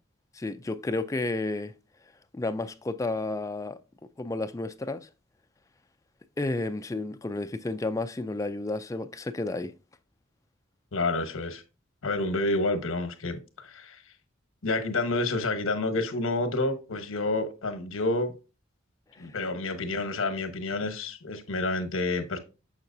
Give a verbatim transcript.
Sí, yo creo que una mascota como las nuestras, em, si- con el edificio en llamas, si no le ayudas, se, va- se queda ahí. Claro, eso es. A ver, un bebé igual, pero vamos, que ya quitando eso, o sea, quitando que es uno u otro, pues yo, am, yo, pero mi opinión, o sea, mi opinión es, es meramente personal.